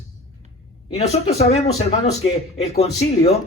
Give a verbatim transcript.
Y nosotros sabemos, hermanos, que el concilio